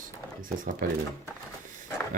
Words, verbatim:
et ça ne sera pas les mêmes.